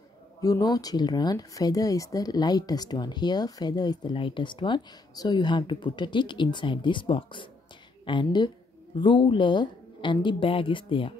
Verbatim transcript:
You know children, feather is the lightest one. Here feather is the lightest one. So you have to put a tick inside this box. And ruler and the bag is there.